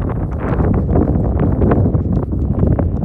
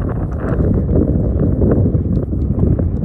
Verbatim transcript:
(no speech)